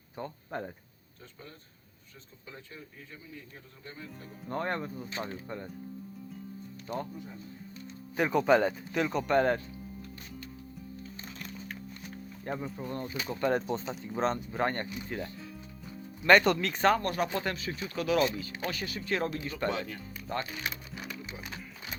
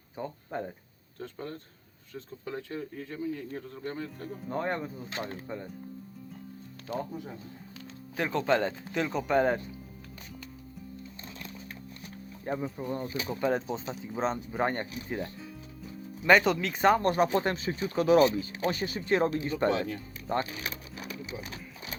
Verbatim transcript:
Co? Pelet. Też pelet? Wszystko w pelecie jedziemy? Nie, nie rozrabiamy tego? No ja bym to zostawił, pelet. Co? Możemy. Tylko pelet, tylko pelet. Ja bym proponował tylko pelet po ostatnich bran braniach i tyle. Metod miksa można potem szybciutko dorobić. On się szybciej robi niż Dokładnie. pelet. Tak?